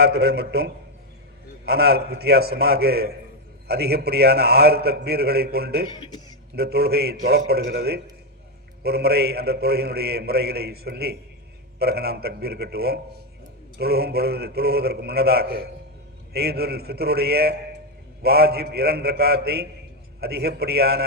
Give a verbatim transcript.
மட்டும் ஆனால் வித்தியாசமாக அதிகப்படியான ஆறு தக்பீர்களை கொண்டு இந்த தொழுகை தொழப்படுகிறது. ஒரு முறை அந்த தொழுகையினுடைய முறைகளை சொல்லி பிறகு நாம் தக்பீர் கட்டுவோம். தொழுகும் பொழுது தொழுவதற்கு முன்னதாக ஈதுல் ஃபித்ருடைய வாஜிப் இரண்டு ரக்காத்தை அதிகப்படியான